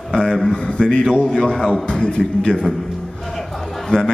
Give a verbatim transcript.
Um, they need all your help if you can give them. Their